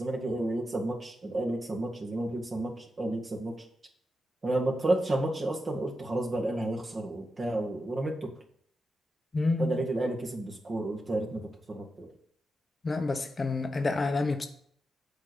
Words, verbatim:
الزمالك يكسب ماتش، الاهلي يكسب ماتش، الزمالك يكسب ماتش، الاهلي يكسب ماتش. انا ما اتفرجتش على الماتش اصلا، قلت خلاص بقى الاهلي هيخسر وبتاع ورميت توكل. فانا لقيت الاهلي كسب بسكور، قلت يا ريتني كنت اتفرجت. لا بس كان اداء عالمي